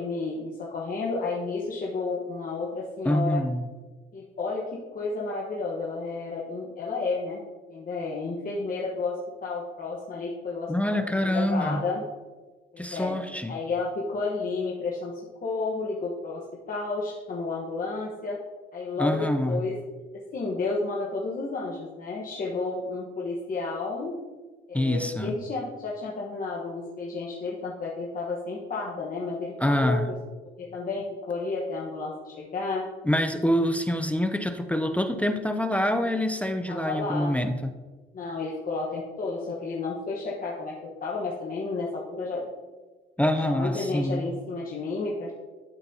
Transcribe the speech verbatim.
me me socorrendo, aí nisso chegou uma outra senhora, Uhum. e olha que coisa maravilhosa, ela era en ela é, né, ainda é enfermeira do hospital próximo ali, que foi o hospital Olha, que eu fui caramba, levada. que Pois é. sorte. Aí ela ficou ali me prestando socorro, ligou para o hospital, chamou a ambulância, aí logo Aham. depois assim, Deus manda todos os anjos, né, chegou um policial, eh, Isso. e ele tinha já tinha terminado o expediente dele, tanto é que ele estava sem farda, né, mas ele ficou Ah. justo, porque também ficou ali até a ambulância chegar. Mas o o senhorzinho que te atropelou todo o tempo estava lá ou ele saiu de lá Estava em algum lá. momento? Não, ele ficou lá o tempo todo, só que ele não foi checar como é que eu estava, mas também nessa altura já tinha Aham, muita gente ali em sim. cima de mim, me